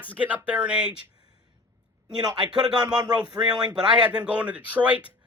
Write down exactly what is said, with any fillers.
is getting up there in age. You know, I could have gone Monroe Freeling, but I had them going to Detroit.